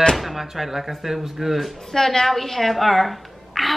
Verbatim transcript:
Last time I tried it, like I said, it was good. So now we have our